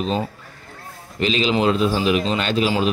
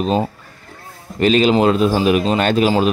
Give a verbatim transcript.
இருக்கும். வெள்ளிக்கிழமை ஒரு இடத்துல சந்தை இருக்கும், ஞாயிற்றுக்கிழமை ஒரு